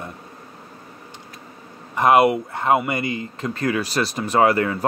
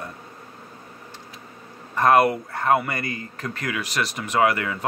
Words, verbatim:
how how many computer systems are there involved.